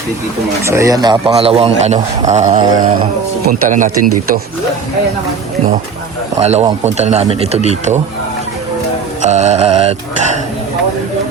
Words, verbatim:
So ayan, uh, pangalawang ano uh, punta na natin dito, no? Pangalawang punta na namin ito dito. Uh, at